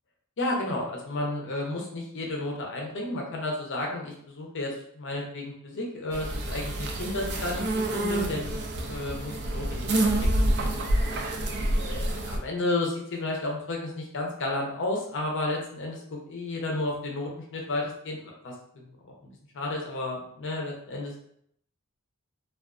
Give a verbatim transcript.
Ja, genau. Also, man, äh, muss nicht jede Note einbringen. Man kann also sagen: „Ich besuche jetzt meinetwegen Physik, äh, es ist eigentlich nicht schlimm, dass ich da nicht so drin bin, denn ich, äh, muss die Note nicht anbringen.“ Am Ende sieht sie vielleicht aufm Zeugnis nicht ganz galant aus, aber letzten Endes guckt eh jeder nur auf den Notenschnitt weitestgehend, wa was irgendwo auch 'n bisschen schade ist, aber, ne, letzten Endes